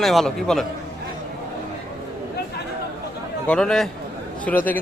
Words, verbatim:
ভালো কি বলেন গঠনে শুরুতে